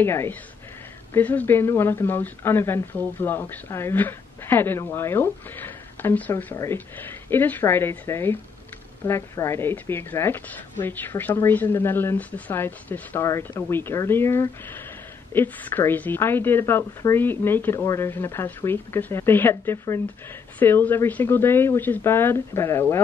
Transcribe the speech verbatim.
Hey guys, this has been one of the most uneventful vlogs I've had in a while. I'm so sorry. It is Friday today, Black Friday to be exact, which for some reason the Netherlands decides to start a week earlier. It's crazy. I did about three naked orders in the past week because they had, they had different sales every single day, which is bad. But uh, well.